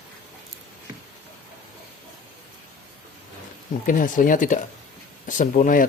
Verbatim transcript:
Mungkin hasilnya tidak sempurna ya